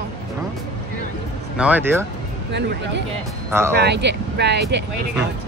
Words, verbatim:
No? No idea? Run, ride it. Uh-oh. Ride it, ride it. Way to go.